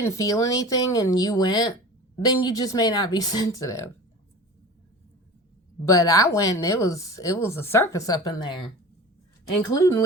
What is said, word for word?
didn't feel anything and you went, then you just may not be sensitive. But I went and it was, it was a circus up in there, including